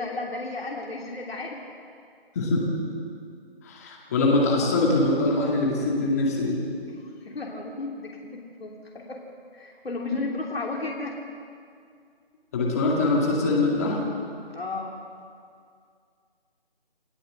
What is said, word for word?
لا ده هي انا اللي رجعت. ولما تأثرت لما قالوا انا اللي بسد نفسي. لا ده كانت مسخره. ولو مش هنترص على وجهك. طب اتفرجت على مسلسل المداح؟ اه